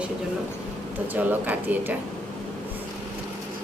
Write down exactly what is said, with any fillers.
সেজন্য। তো চলো কাটি এটা।